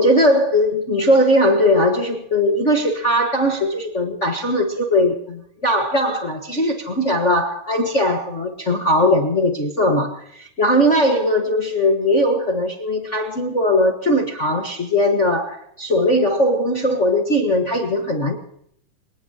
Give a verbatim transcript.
我觉得呃你说的非常对啊，就是呃一个是他当时就是等于把生的机会呃让让出来，其实是成全了安茜和陈豪演的那个角色嘛。然后另外一个就是也有可能是因为他经过了这么长时间的所谓的后宫生活的浸润，他已经很难